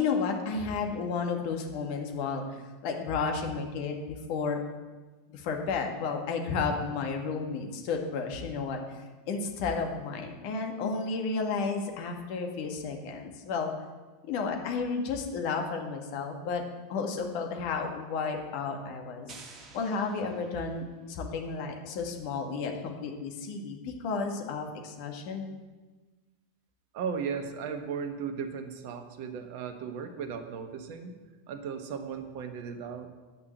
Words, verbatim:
You know what? I had one of those moments while like brushing my teeth before before bed. Well, I grabbed my roommate's toothbrush, you know what, instead of mine, and only realized after a few seconds. Well, you know what? I just laughed at myself, but also felt how wiped out I was. Well, have you ever done something like so small yet completely silly because of exhaustion? Oh yes, I've worn two different socks with uh, to work without noticing until someone pointed it out.